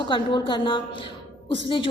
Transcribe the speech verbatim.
control करना, उससे जो